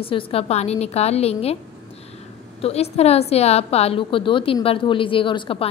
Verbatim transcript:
से उसका पानी निकाल लेंगे। तो इस तरह से आप आलू को दो तीन बार धो लीजिएगा और उसका पानी